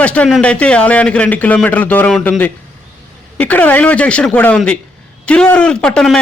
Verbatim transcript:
Bus stand నుండి అయితే ఆలయానికి రెండు కిలోమీటర్ల దూరం ఉంటుంది. ఇక్కడ రైల్వే జంక్షన్ కూడా ఉంది. తిరువారూర్ పట్టణమే